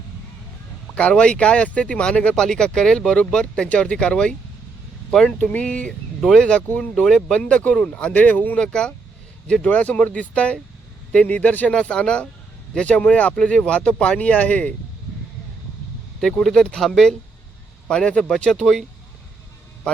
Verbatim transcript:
कारवाई काय असते ती महानगरपालिका करेल, बरोबर त्यांच्यावरती कारवाई. पण तुम्ही डोळे झाकून डोळे बंद करून आंधळे होऊ नका. जे डोळ्यासमोर दिसत आहे ते निदर्शनास आणा, ज्याच्यामुळे आपलं जे वाहतं पाणी आहे ते कुठेतरी थांबेल, पाण्याचं बचत होईल.